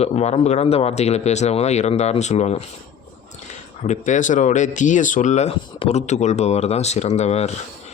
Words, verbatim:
வரம்பு கடந்த வார்த்தைகளை பேசுகிறவங்க தான் இறந்தார்னு சொல்லுவாங்க. அப்படி பேசுகிறவருடைய தீய சொல்ல பொறுத்து கொள்பவர் தான் சிறந்தவர்.